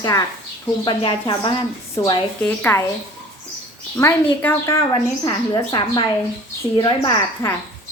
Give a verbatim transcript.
จากภูมิปัญญาชาวบ้านสวยเก๋ไก๋ไม่มีเก้าเก้าวันนี้ค่ะเหลือสามใบสี่ร้อยบาทค่ะ